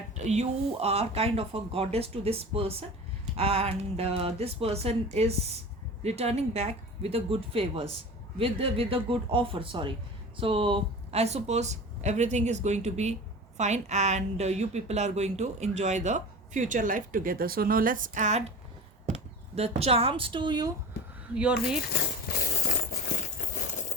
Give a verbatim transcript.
you are kind of a goddess to this person, and uh, this person is returning back with the good favors, with the with the good offer, sorry. So I suppose everything is going to be fine, and uh, you people are going to enjoy the future life together. So now let's add the charms to you, your read.